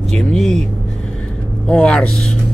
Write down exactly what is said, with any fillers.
Gemni, o ars